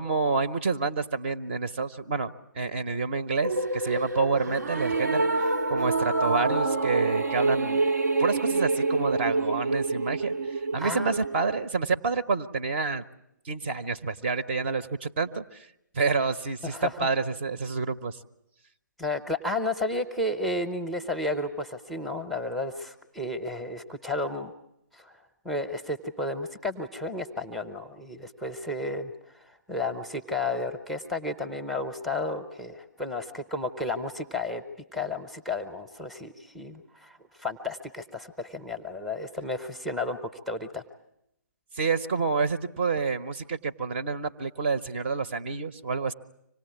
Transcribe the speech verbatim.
Como hay muchas bandas también en Estados Unidos, bueno, en, en idioma inglés, que se llama power metal, el género, como Stratovarius, que, que hablan puras cosas así como dragones y magia. A mí se me hace Ah, padre, se me hacía padre cuando tenía quince años, pues ya ahorita ya no lo escucho tanto, pero sí, sí están padres ese- esos grupos. ah, cla- ah, no sabía que en inglés había grupos así, ¿no? La verdad es, eh, he escuchado eh, este tipo de músicas mucho en español, ¿no? Y después eh, la música de orquesta que también me ha gustado, que bueno, es que como que la música épica, la música de monstruos y, y fantástica está súper genial, la verdad. Esto me ha fusionado un poquito ahorita. Sí, es como ese tipo de música que pondrían en una película del Señor de los Anillos o algo así.